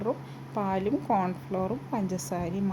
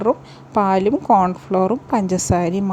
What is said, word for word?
പാലും കോൺഫ്ലോറും പഞ്ചസാരയും